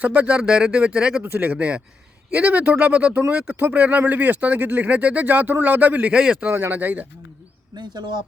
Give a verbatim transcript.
ਸੱਭਿਆਚਾਰ ਦਾਇਰੇ ਦੇ ਵਿੱਚ ਰਹਿ ਕੇ ਤੁਸੀਂ ਲਿਖਦੇ ਆ, ਇਹਦੇ ਵਿੱਚ ਤੁਹਾਡਾ ਮਤਲਬ ਤੁਹਾਨੂੰ ਇਹ ਕਿੱਥੋਂ ਪ੍ਰੇਰਨਾ ਮਿਲੀ ਵੀ ਇਸ ਤਰ੍ਹਾਂ ਦੇ ਗੀਤ ਲਿਖਣੇ ਚਾਹੀਦੇ, ਜਾਂ ਤੁਹਾਨੂੰ ਲੱਗਦਾ ਵੀ ਲਿਖਿਆ ਹੀ ਇਸ ਤਰ੍ਹਾਂ ਦਾ ਜਾਣਾ ਚਾਹੀਦਾ? ਨਹੀਂ ਚਲੋ